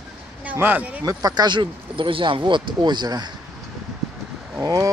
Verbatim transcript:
На Мам, озере. Мы покажу друзьям. Вот озеро. О